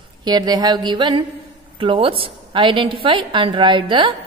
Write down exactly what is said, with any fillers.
Here they have given clothes. Identify and write the